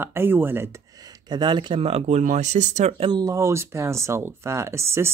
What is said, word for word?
أي ولد. كذلك لما أقول my sister in law's pencil، فالسيستر